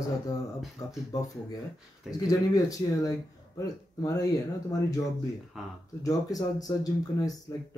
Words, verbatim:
ज़्यादा अब काफ़ी बफ हो गया है, इसकी जर्नी भी अच्छी है लाइक, पर तुम्हारा ये है ना, तुम्हारी जॉब भी है, हाँ, तो जॉब के साथ साथ जिम करना इज लाइक